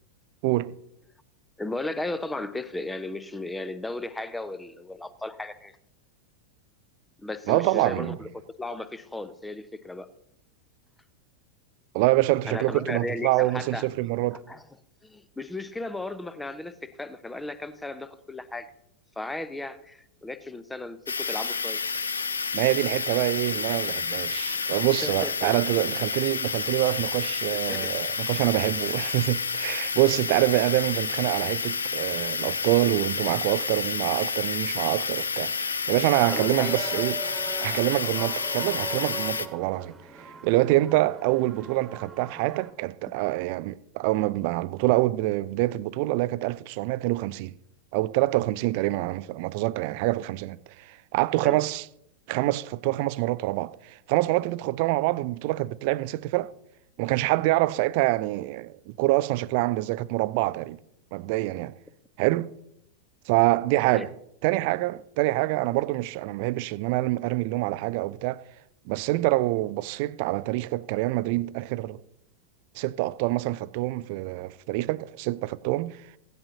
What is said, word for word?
قول. بقول لك ايوه طبعا تفرق، يعني مش يعني الدوري حاجه وال... والابطال حاجه تانية. بس اه مش زي برضه طبعا. اللي كنت تطلعوا ما فيش خالص، هي دي الفكره بقى. والله يا باشا انتوا انا شكلكم انتوا اتمنى اللي الريال يكسب هتطلعوا موسم حتى. صفر المره دي. مش مشكله بقى برضه، ما احنا عندنا استكفاء، ما احنا بقى لنا كام سنه بناخد كل حاجه، فعادي يعني. ما جاتش من سنه نسيبكم تلعبوا شويه. ما هي دي الحته بقى ايه اللي انا ما بحبهاش. طب بص بقى تعالى، انت دخلت لي دخلت لي بقى في نقاش آه، نقاش انا بحبه. بص انت عارف بقى دايما بنتخانق على حته آه، الابطال، وانتوا معاكوا اكتر ومين معاه اكتر ومين مش معاه اكتر وبتاع. يا باشا انا طب ما هكلمك بس تخلص. ايه، هكلمك بالمنطق، والله هكلمك بالمنطق والله العظيم. دلوقتي انت اول بطوله انت خدتها في حياتك كانت آه، يعني او ما مع البطوله، اول بدا- بدايه البطوله اللي هي كانت ألف وتسعمية واتنين وخمسين او تلاتة وخمسين تقريبا على ما ما اتذكر، يعني حاجه في الخمسينات. قعدتوا ايوه. خمس خمس خدتوها خمس مرات ورا بعض. خمس مرات اللي انتوا خدتوها مع بعض، البطوله كانت بتلعب من ست فرق، وما كانش حد يعرف ساعتها يعني الكوره اصلا شكلها عامل ازاي، كانت مربعه تقريبا مبدئيا يعني. حلو. فدي حاجه. ايوه. تاني حاجه تاني حاجه انا برضو مش انا ما بحبش ان انا أرم- ارمي اللوم على حاجه او بتاع. بس انت لو بصيت على تاريخك كريال مدريد، اخر ست ابطال مثلا خدتهم في في تاريخك، ستة خدتهم.